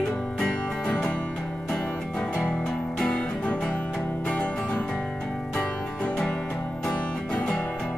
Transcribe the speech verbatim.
(no speech)